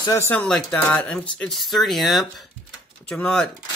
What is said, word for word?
So something like that. And it's, it's thirty amp, which I'm not